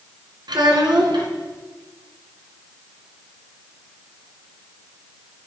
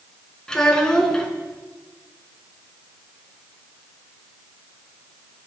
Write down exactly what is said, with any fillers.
Halo,